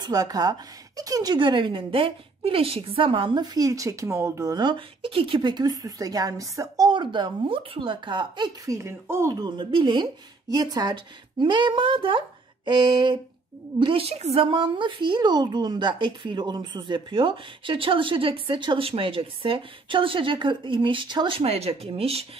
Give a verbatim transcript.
Mutlaka ikinci görevinin de bileşik zamanlı fiil çekimi olduğunu, iki kipek üst üste gelmişse orada mutlaka ek fiilin olduğunu bilin yeter. Mema'da e, bileşik zamanlı fiil olduğunda ek fiili olumsuz yapıyor. İşte çalışacak ise çalışmayacak ise, çalışacak imiş çalışmayacak imiş,